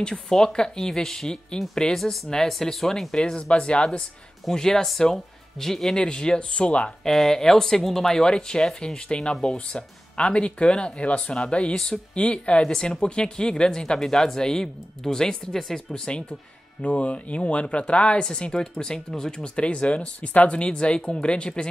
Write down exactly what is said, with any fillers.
A gente foca em investir em empresas, né, seleciona empresas baseadas com geração de energia solar. É, é o segundo maior E T F que a gente tem na bolsa americana relacionado a isso. E é, descendo um pouquinho aqui, grandes rentabilidades aí, duzentos e trinta e seis por cento no, em um ano para trás, sessenta e oito por cento nos últimos três anos. Estados Unidos aí com grande representação